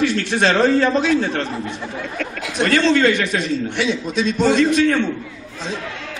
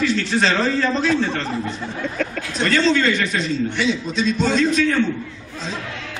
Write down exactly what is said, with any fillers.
Pisz trzy zero i ja mogę inne teraz mówić. Bo nie mówiłeś, że chcesz inne. Heniek, bo ty mi powiedz... Mówił czy nie mówił? Ale...